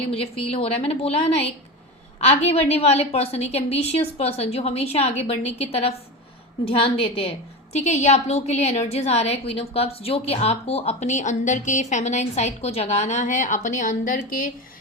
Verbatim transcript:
मुझे फील हो रहा है। मैंने बोला ना, एक आगे बढ़ने वाले पर्सन, एक एम्बिशियस पर्सन जो हमेशा आगे बढ़ने की तरफ ध्यान देते हैं, ठीक है। ये आप लोगों के लिए एनर्जीज आ रहा है क्वीन ऑफ कप्स, जो कि आपको अपने अंदर के फेमिनाइन साइड को जगाना है, अपने अंदर के